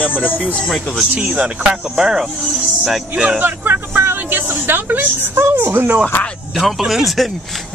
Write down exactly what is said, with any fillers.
But a few sprinkles of cheese on the Cracker Barrel back there. You want to go to Cracker Barrel and get some dumplings? I don't want no hot dumplings and